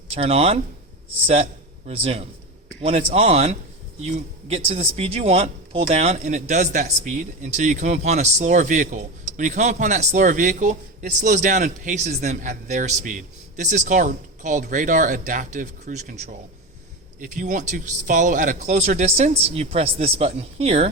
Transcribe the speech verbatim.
turn on, set, resume. When it's on, you get to the speed you want, pull down, and it does that speed until you come upon a slower vehicle. When you come upon that slower vehicle, it slows down and paces them at their speed. This is called, called radar adaptive cruise control. If you want to follow at a closer distance, you press this button here,